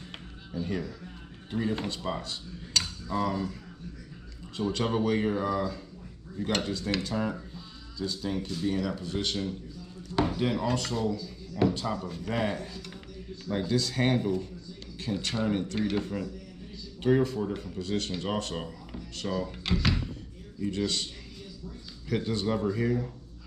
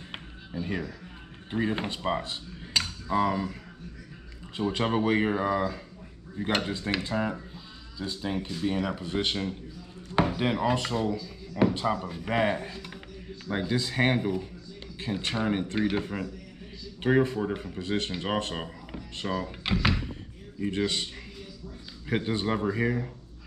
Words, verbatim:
and here. Three different spots. Um, so whichever way you're, uh, you got this thing turned, this thing could be in that position. And then also on top of that, like this handle can turn in three different, three or four different positions also. So you just hit this lever here,